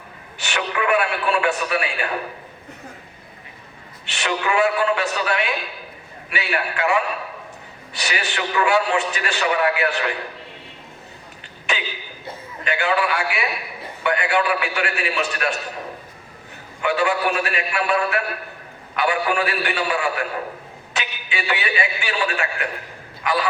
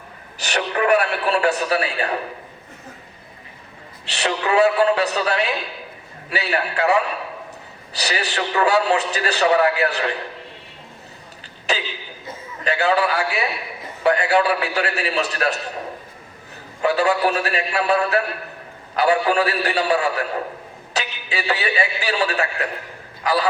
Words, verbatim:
শুক্রবার আমি কোনো ব্যস্ততা নেই না, শুক্রবার কোনো ব্যস্ততা আমি নেই না, কারণ শেষ শুক্রবার মসজিদে সবার আগে আসবে, ঠিক এগারোটার আগে বা এগারোটার ভিতরে তিনি মসজিদে আসতেন। হয়তোবা কোনোদিন এক নাম্বার হতেন, আবার কোনোদিন দুই নাম্বার হতেন, ঠিক এই দুই এক দুইয়ের মধ্যে থাকতেন। আল্লাহ